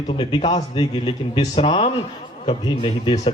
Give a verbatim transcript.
तुम्हें विकास देगी, लेकिन विश्राम कभी नहीं दे सकती।